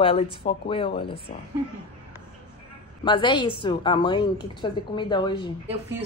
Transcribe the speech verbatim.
Ela desfocou eu, olha só. Mas é isso, a mãe, o que, que tu fez de comida hoje? Eu fiz